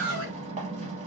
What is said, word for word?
(no speech)